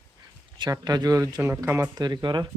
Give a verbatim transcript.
চারটা জোড়ার জন্য কামার তৈরি করা।